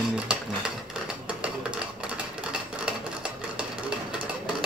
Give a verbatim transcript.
नहीं सकते।